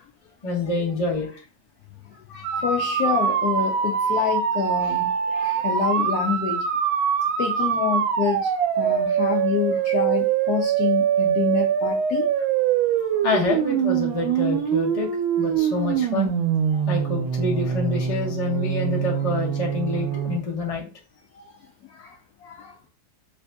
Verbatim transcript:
when they enjoy it. For sure, uh, it's like um, a love language. Speaking of which, uh, have you tried hosting a dinner party? I have. It was a bit uh, chaotic, but so much fun. I cooked three different dishes, and we ended up uh, chatting late into the night.